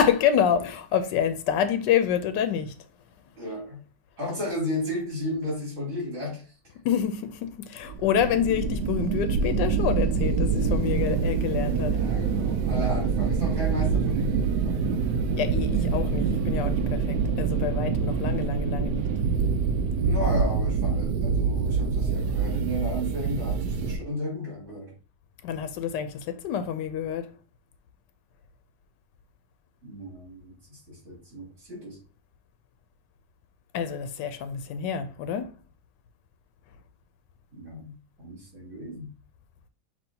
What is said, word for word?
Genau, ob sie ein Star-D J wird oder nicht. Ja. Hauptsache, sie erzählt nicht jedem, dass sie es von dir gelernt hat. Oder wenn sie richtig berühmt wird, später schon erzählt, dass sie es von mir ge äh, gelernt hat. Ja, genau. Aber Anfang ist noch kein Meister von dir. Ja, ich auch nicht. Ich bin ja auch nicht perfekt. Also bei weitem noch lange, lange, lange nicht. Naja, aber ich fand, also ich habe das ja gehört in den Anfängen, da hat sich das schon sehr gut angehört. Wann hast du das eigentlich das letzte Mal von mir gehört? Was ist das letzte Mal passiert ist? Also das ist ja schon ein bisschen her, oder? Ja, warum ist es denn gewesen?